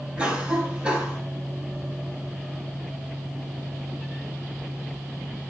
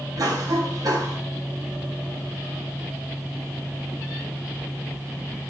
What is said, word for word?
(no speech)